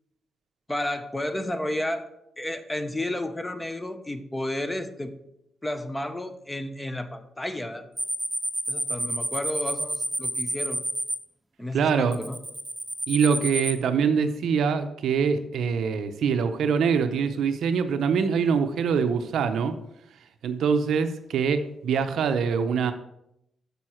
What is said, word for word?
para poder desarrollar eh, en sí el agujero negro y poder este, plasmarlo en, en la pantalla, ¿verdad? Es hasta donde me acuerdo más o menos lo que hicieron en ese Claro. momento, ¿no? Y lo que también decía que eh, sí, el agujero negro tiene su diseño, pero también hay un agujero de gusano, entonces que viaja de una